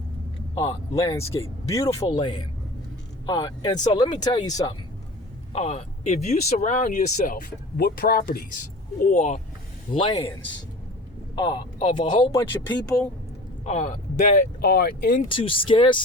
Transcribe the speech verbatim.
uh, landscape, beautiful land. Uh, and so let me tell you something. Uh, if you surround yourself with properties or lands uh, of a whole bunch of people uh, that are into scarce